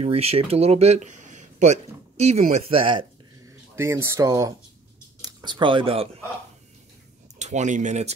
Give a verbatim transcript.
reshaped a little bit. But even with that, the install is probably about twenty minutes.